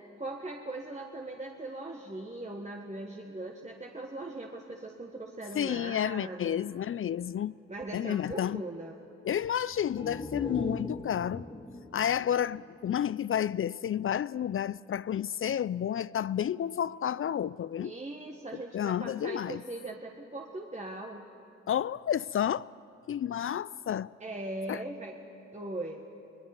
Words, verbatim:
Qualquer coisa, lá também deve ter lojinha, o navio é gigante, deve ter aquelas lojinhas para as pessoas que não trouxeram Sim, é nada, mesmo, é mesmo. mas deve É ser uma mesmo. Então, fortuna. eu imagino, deve ser muito caro. Aí agora, como a gente vai descer em vários lugares para conhecer, o bom é estar bem confortável a roupa, viu? Isso, a gente Porque vai anda passar, demais. inclusive, até por Portugal. Olha só, que massa! Será É, vai. Oi.